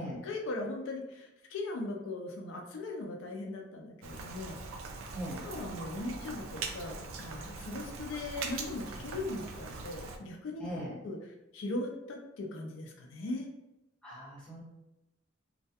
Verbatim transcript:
若い頃は本当に好きな音楽をその集めるのが大変だったんだけれども、今はもう ユーチューブ とかサブスクで何でも聴けるようになったので、逆にええ。広がったっていう感じですかね。ああ、そう